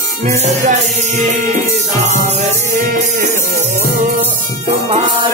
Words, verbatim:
मिल गई सांवरे हो तुम्हारे